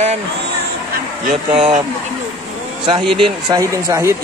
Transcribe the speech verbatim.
YouTube Syahidin Syahidin Syahid